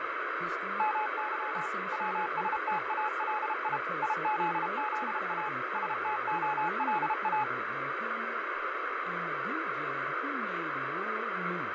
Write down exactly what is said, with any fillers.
history associated with facts. Okay, so in late two thousand five, the Iranian president Mohammad Ahmadinejad, he made world news